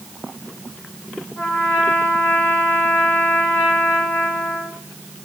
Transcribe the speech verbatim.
(no speech)